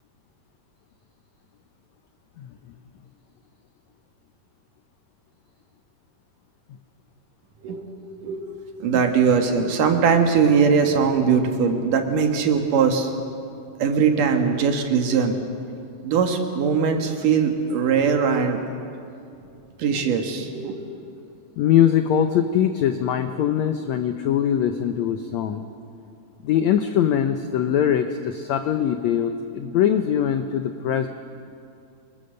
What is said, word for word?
That yourself. Sometimes you hear a song beautiful that makes you pause every time, just listen. Those moments feel rare and precious. Music also teaches mindfulness when you truly listen to a song. The instruments, the lyrics, the subtle details, it brings you into the present.